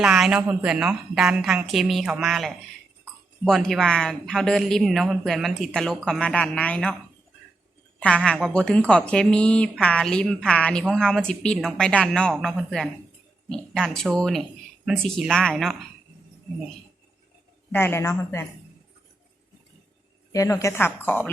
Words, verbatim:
ลายเนาะเพื่อนๆเนาะดันทางเคมีเข้ามาแหละบอนที่ว่าเฮาเดินริมเนาะเพื่อนๆมันสิตลบเข้ามาด้านในเนาะถ้าหากว่าบ่ถึงขอบเคมีผ่าริมผ่านี่ของเฮามันสิปิ้นออกไปด้านนอกเนาะเพื่อนๆนี่ด้านโชว์นี่มันสิขี้ลายเนาะนี่ได้เลยเนาะเพื่อนๆเดี๋ยวหนูจะถับขอบ